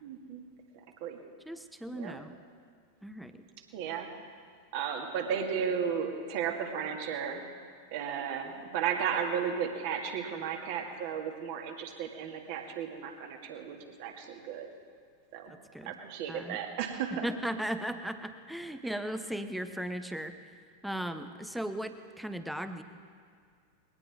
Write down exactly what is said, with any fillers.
Exactly. Just chilling yeah. out. All right. Yeah. Um, but they do tear up the furniture. Uh, but I got a really good cat tree for my cat, so I was more interested in the cat tree than my furniture, which is actually good. So that's good. I appreciated um, that. Yeah, that'll save your furniture. Um, so what kind of dog do you